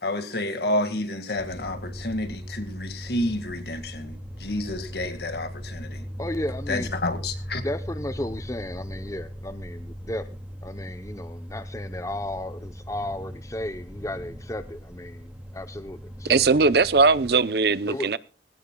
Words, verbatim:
I would say all heathens have an opportunity to receive redemption. Jesus gave that opportunity. Oh yeah, I mean, that's, that's pretty much what we're saying. I mean, yeah, I mean, definitely. I mean, you know, not saying that all is already saved. You got to accept it. I mean, absolutely. And so, look, that's why I was over here looking up.